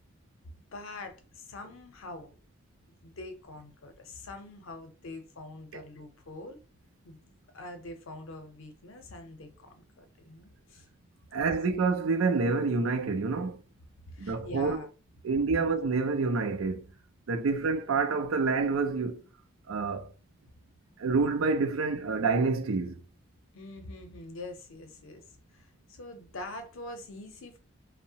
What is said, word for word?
But somehow they conquered. Somehow they found the loophole. Uh, they found a weakness and they conquered. You know. As because we were never united, you know. The whole Yeah, India was never united. The different part of the land was u- uh, ruled by different uh, dynasties. mm-hmm. Yes, yes, yes. So that was easy